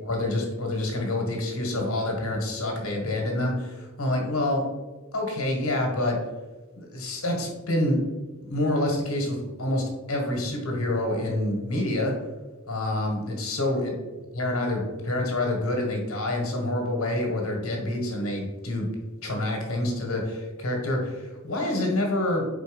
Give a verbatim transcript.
or they're just or they're just gonna go with the excuse of, "All their parents suck, they abandoned them." I'm like, "Well, okay, yeah, but s that's been more or less the case with almost every superhero in media." Um, it's so it parent either parents are either good and they die in some horrible way, or they're deadbeats and they do traumatic things to the character. Why is it never